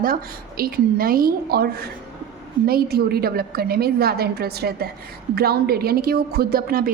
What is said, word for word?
एक नई और नई थ्योरी डेवलप करने में ज़्यादा इंटरेस्ट रहता है। ग्राउंडेड यानी कि वो खुद अपना